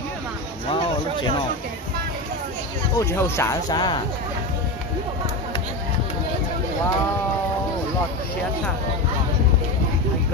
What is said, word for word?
Wow, lúc chuyện không? Ô, chị hầu xả xả. Wow, lọt chết ha.